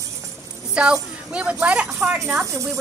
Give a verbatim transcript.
So we would let it harden up, and we would